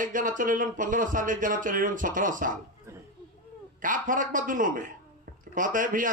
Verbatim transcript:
एक जना चलेलन पंद्रह साल, एक जना चलेलन सत्रह साल, का फर्क बा दोनों में? तो कहते हैं भैया